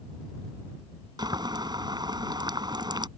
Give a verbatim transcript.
(no speech)